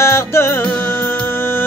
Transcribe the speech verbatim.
Jardin.